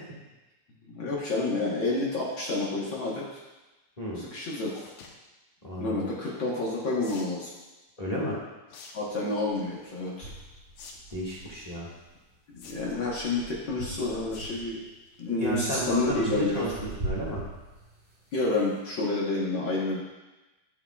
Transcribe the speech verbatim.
Yok canım ya, elli altmış tane koysan adet hmm. sıkışır zaten. Normalde kırktan fazla koymamam lazım. Öyle mi? Zaten almıyor, evet. Değişikmiş ya. Yani her şeyin teknolojisi var, her şeyi... Yani sen bunları içinde çalışmıyorsun, öyle mi? Yok, ben şu olayda değilim, ayrı